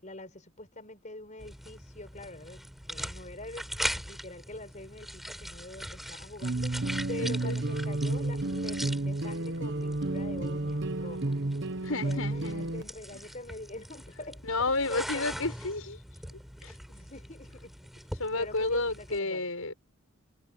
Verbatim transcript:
La lancé supuestamente de un edificio, claro, no era literal que lancé de un edificio, sino de donde estaba jugando, pero cuando me cayó la, le pinté sangre con pintura de uña roja. El regaño que me dieron por eso. No, me imagino que sí. Yo me acuerdo que